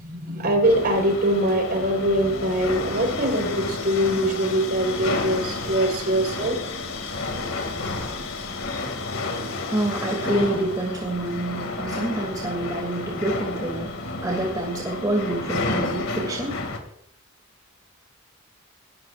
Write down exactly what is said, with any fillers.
I will add it to my evergreen pile. What kind of books do you usually gravitate towards yourself? Uh, I really depends on my mood. Uh, Sometimes I dive into gripping thriller, other times I fall into fiction.